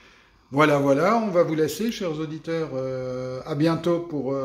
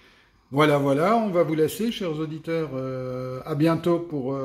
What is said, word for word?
Voilà, voilà, on va vous laisser, chers auditeurs. Euh, à bientôt pour... Euh